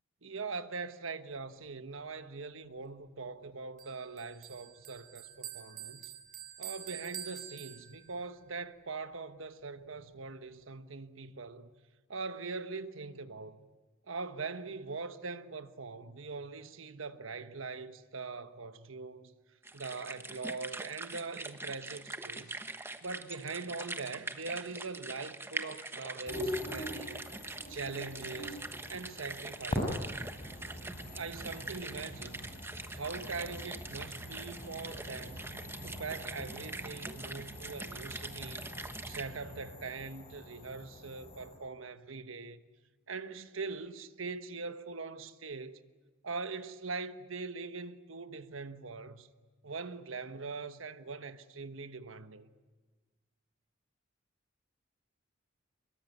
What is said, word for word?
Yeah, that's right, Yasin. Now I really want to talk about the lives of circus performance uh, behind the scenes because that part of the circus world is something people uh, rarely think about. Uh, when we watch them perform, we only see the bright lights, the costumes, the applause, and the impressive stage. But behind all that, there is a life full of travel, training, challenges, and sacrifices. I something imagine how tiring it must be for them to pack everything, move to a new city, set up the tent, rehearse, uh, perform every day, and still stay cheerful on stage. Uh, it's like they live in two different worlds, one glamorous and one extremely demanding.